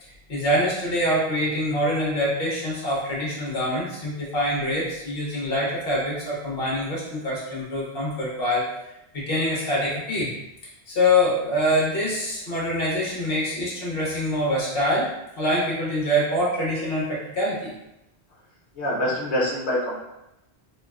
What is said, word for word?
Designers today are creating modern adaptations of traditional garments, simplifying drapes, using lighter fabrics, or combining Western cuts to improve comfort while retaining aesthetic appeal. So, uh, this modernization makes Eastern dressing more versatile, allowing people to enjoy both tradition and practicality. Yeah, Western dressing by com-